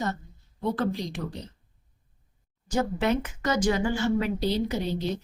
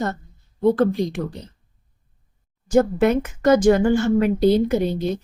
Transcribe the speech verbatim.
था वो कंप्लीट हो गया। जब बैंक का जर्नल हम मेंटेन करेंगे